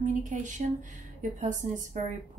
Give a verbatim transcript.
communication. Your person is very